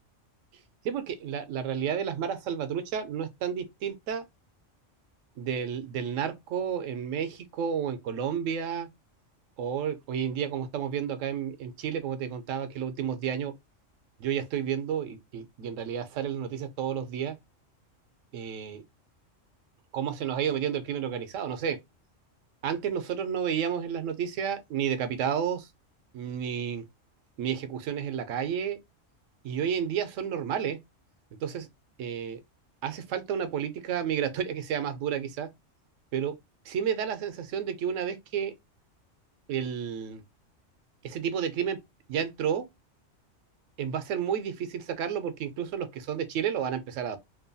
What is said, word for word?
Sí, porque la, la realidad de las maras salvatruchas no es tan distinta del, del narco en México o en Colombia, o hoy en día como estamos viendo acá en, en Chile, como te contaba que los últimos diez años yo ya estoy viendo, y, y- y en realidad salen las noticias todos los días, eh, cómo se nos ha ido metiendo el crimen organizado. No sé, antes nosotros no veíamos en las noticias ni decapitados, ni, ni ejecuciones en la calle, y hoy en día son normales. Entonces, eh, hace falta una política migratoria que sea más dura quizás, pero sí me da la sensación de que una vez que el, ese tipo de crimen ya entró, eh, va a ser muy difícil sacarlo porque incluso los que son de Chile lo van a empezar a,